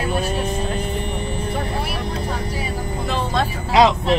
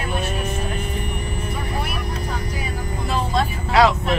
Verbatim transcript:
Out.